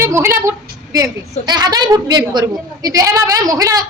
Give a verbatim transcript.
মহিলা vote BNP হাজার vote BNP করব কিন্তু এভাবে মহিলা